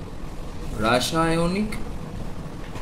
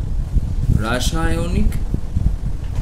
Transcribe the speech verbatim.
রাসায়নিক